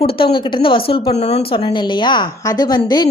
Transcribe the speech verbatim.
கொடுத்தவங்க கிட்டேருந்து வசூல் பண்ணணும்னு சொன்னேன் இல்லையா, அது வந்து